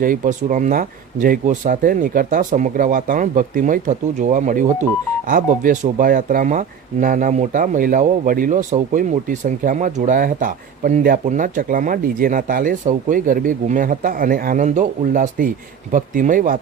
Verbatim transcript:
જય પરશુરામના જયઘોષ સાથે નીકળતા સમગ્ર વાતાવરણ ભક્તિમય થતું જોવા મળ્યું હતું. આ ભવ્ય શોભાયાત્રામાં નાના મોટા મહિલાઓ વડીલો સૌ કોઈ મોટી સંખ્યામાં જોડાયા હતા. પંડ્યાપુરના ચકલામાં ડીજેના તાલે સૌ કોઈ ગરબે ઘૂમ્યા હતા અને આનંદો ઉલ્લાસથી ભક્તિમય